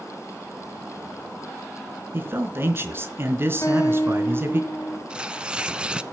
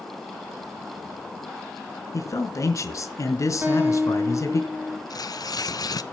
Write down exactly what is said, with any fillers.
He felt anxious and dissatisfied as he be-